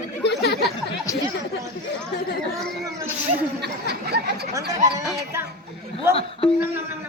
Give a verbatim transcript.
Mantra ka na na